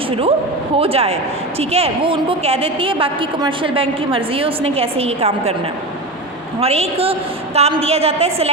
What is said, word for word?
शुरू हो जाए, ठीक है। वो उनको कह देती है, बाकी कमर्शियल बैंक की मर्ज़ी है उसने कैसे ये काम करना है। और एक काम दिया जाता है